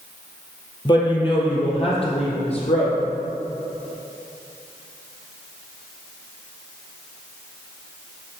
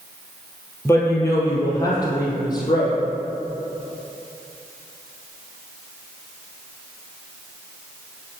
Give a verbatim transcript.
But you know you will have to leave this road.